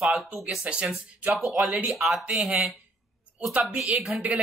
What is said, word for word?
फालतू के सेशंस जो आपको ऑलरेडी आते हैं, उस तब भी एक घंटे के